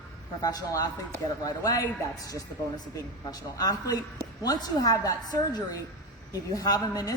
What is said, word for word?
Professional athletes get it right away. That's just the bonus of being a professional athlete. Once you have that surgery, if you have a meniscus